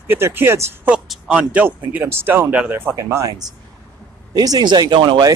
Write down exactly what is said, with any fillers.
get their kids hooked on dope and get them stoned out of their fucking minds. These things ain't going away.